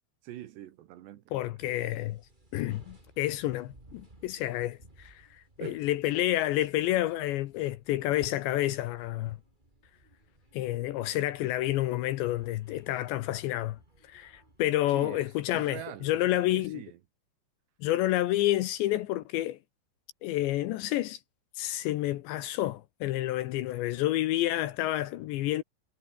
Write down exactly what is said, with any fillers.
Sí, sí, totalmente. porque es una, o sea, es- eh, le pelea, le pelea eh, este, cabeza a cabeza, eh, o será que la vi en un momento donde est- estaba tan fascinado. Sí, Pero es, es escúchame, real. yo no la Sí, vi, sí. yo no la vi en cines porque, eh, no sé, se me pasó en el noventa y nueve. Yo vivía, estaba viviendo